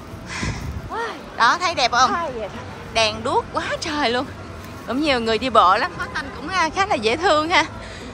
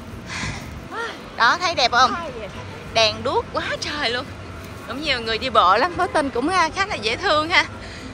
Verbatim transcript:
Đó, thấy đẹp không? Đèn đuốc quá trời luôn. Cũng nhiều người đi bộ lắm. Phố Tinh cũng khá là dễ thương ha.